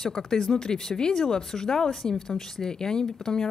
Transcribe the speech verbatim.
все как-то изнутри все видела, обсуждала с ними в том числе, и они потом мне